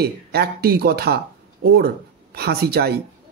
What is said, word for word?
একটি কথা, ওর ফাঁসি চাই।